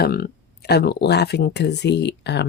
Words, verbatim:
um, I'm laughing because he um,